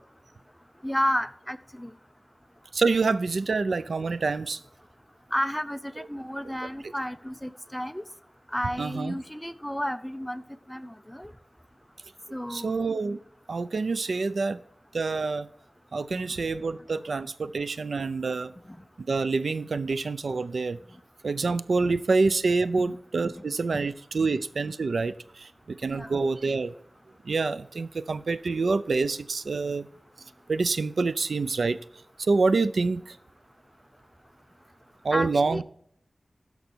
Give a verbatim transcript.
Yeah, actually, So you have visited like how many times? I have visited more That than place. five to six times. I Uh-huh. usually go every month with my mother. So, So how can you say that the how can you say about the transportation and uh, the living conditions over there? For example, if I say about uh, Switzerland, it's too expensive, right? We cannot yeah, go over there. Yeah, I think uh, compared to your place, it's uh, pretty simple. It seems, right? So what do you think? How actually, long?